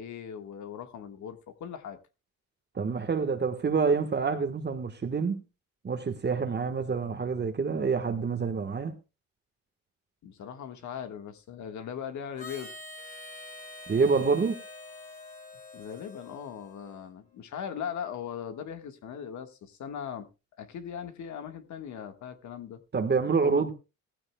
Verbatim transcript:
ايه و- ورقم الغرفة وكل حاجة. طب ما حلو ده. طب في بقى ينفع احجز مثلا مرشدين، مرشد سياحي معايا مثلا او حاجه زي كده، اي حد مثلا يبقى معايا؟ بصراحة مش عارف، بس غالبا يعني بيرضوا. بيقبل برضه؟ غالبا اه أنا مش عارف، لا لا هو ده بيحجز فنادق بس بس انا اكيد يعني في اماكن تانية فيها الكلام ده. طب بيعملوا عروض؟